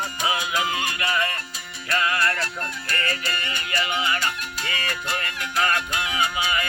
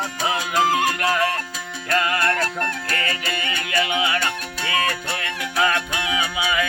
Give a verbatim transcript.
यार के दिल यलाना ये तो इनका काम है।